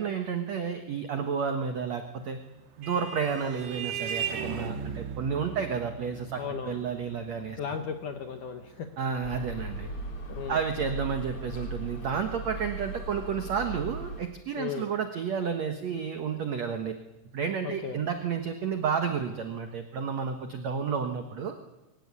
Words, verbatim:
ఏంటంటే ఈ అనుభవాల మీద లేకపోతే దూర ప్రయాణాలు ఏవైనా సరే ఎక్కడికన్నా అంటే కొన్ని ఉంటాయి కదా ప్లేసెస్ అక్కడికి వెళ్ళాలి ఇలాగానే లాంగ్ ట్రిప్ అంటారు కొంతమంది. అదేనండి, అవి చేద్దామని చెప్పేసి ఉంటుంది. దాంతోపాటు ఏంటంటే కొన్ని కొన్నిసార్లు ఎక్స్పీరియన్స్లు కూడా చెయ్యాలనేసి ఉంటుంది కదండి. ఇప్పుడు ఏంటంటే ఓకే. ఇందాక నేను చెప్పింది బాధ గురించి అనమాట. ఎప్పుడన్నా మనం కొంచెం డౌన్లో ఉన్నప్పుడు